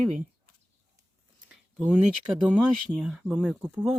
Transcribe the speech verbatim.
Полуничка домашня, бо ми купували.